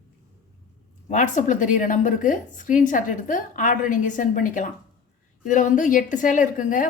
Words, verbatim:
வாட்ஸ்அப்பில் தெரிகிற நம்பருக்கு ஸ்க்ரீன்ஷாட் எடுத்து ஆர்டரை நீங்கள் சென்ட் பண்ணிக்கலாம். இதில் வந்து எட்டு சேலை இருக்குங்க.